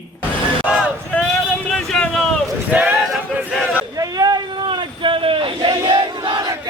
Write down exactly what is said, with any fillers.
പ്രതിഷേധം പ്രതിഷേധം